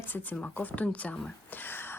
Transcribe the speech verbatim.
цими ковтунцями.